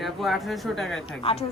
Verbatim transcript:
আপু আঠারোশো টাকায় থাকবে।